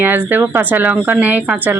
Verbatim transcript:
পেঁয়াজ দেবো, কাঁচা লঙ্কা নেই, কাঁচা